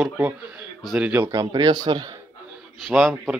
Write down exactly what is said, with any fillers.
Зарядил компрессор, шланг